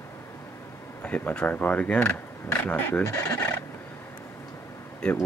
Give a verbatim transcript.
I hit my tripod again. That's not good. It